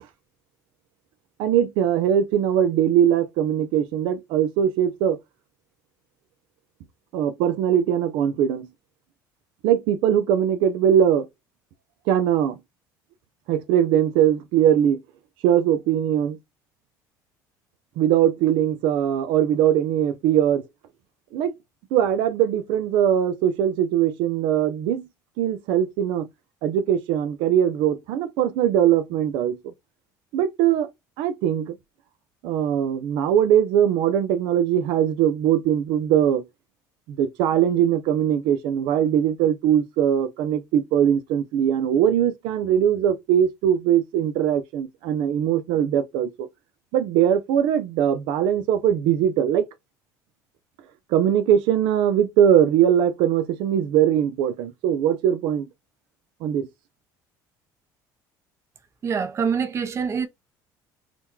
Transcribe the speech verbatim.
and it uh, helps in our daily life communication that also shapes a, uh personality and a confidence. Like people who communicate well uh, can uh, express themselves clearly, shares opinions without feelings uh, or without any fears, like to adapt the different uh, social situation. Uh, this skills helps in uh, education, career growth, and a personal development also. But uh, I think uh, nowadays uh, modern technology has to both improved the the challenge in the communication. While digital tools uh, connect people instantly, and overuse can reduce the face-to-face interactions and uh, emotional depth also. But therefore a the balance of a digital like communication uh, with uh, real life conversation is very important. So what's your point on this? Yeah, communication is